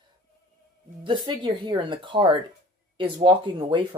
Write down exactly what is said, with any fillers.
The figure here in the card is walking away from